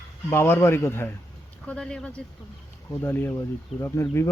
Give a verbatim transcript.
বাবার বাড়ি কোথায়? কোদালিয়া বাজিতপুর। কোদালিয়া বাজিতপুর। আপনার বিবাহ